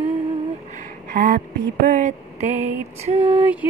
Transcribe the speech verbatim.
Happy birthday to you.